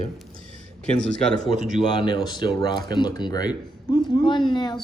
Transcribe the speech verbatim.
Kinsley's got her fourth of July nails still rocking, looking great. One nail